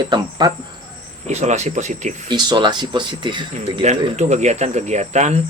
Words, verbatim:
tempat isolasi positif. Isolasi positif. Hmm. Dan ya. Untuk kegiatan-kegiatan